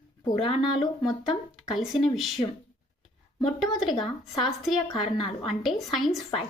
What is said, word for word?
పురాణాలు మొత్తం కలిసిన విషయం. మొట్టమొదటిగా శాస్త్రీయ కారణాలు అంటే సైన్స్ ఫ్యాక్ట్స్.